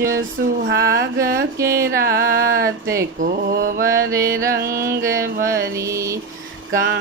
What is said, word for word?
सुहाग के रात कोवर रंग भरी।